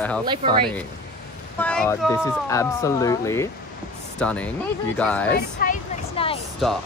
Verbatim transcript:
How funny. Oh, this is absolutely stunning. You guys, stop.